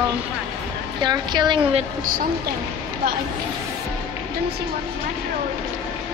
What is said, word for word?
Um, they're killing with something, but I didn't see what's the matter with it.